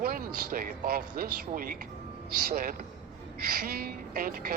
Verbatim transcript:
Wednesday of this week said she and